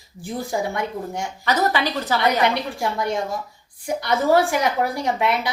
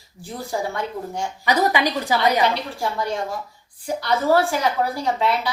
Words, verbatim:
Juice அதை மாதிரி கொடுங்க. அதுவும் தண்ணி குடிச்சா மாதிரி தண்ணி குடிச்சா மாதிரி ஆகும். அதுவும் சில குழந்தைங்க வேண்டாம்